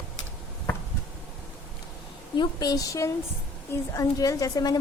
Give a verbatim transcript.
you patience is unreal, जैसे मैंने